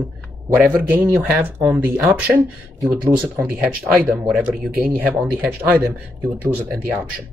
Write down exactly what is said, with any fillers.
whatever gain you have on the option, you would lose it on the hedged item. Whatever you gain you have on the hedged item, you would lose it in the option.